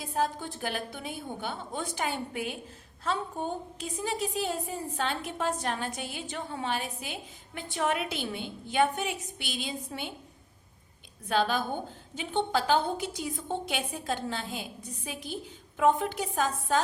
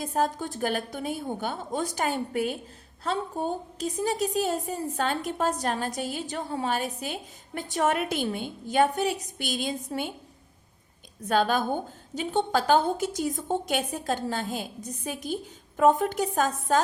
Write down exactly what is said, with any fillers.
के साथ कुछ गलत तो नहीं होगा, उस टाइम पे हमको किसी न किसी ऐसे इंसान के पास जाना चाहिए जो हमारे से मैच्योरिटी में या फिर एक्सपीरियंस में ज़्यादा हो, जिनको पता हो कि चीज़ों को कैसे करना है, जिससे कि प्रॉफिट के साथ साथ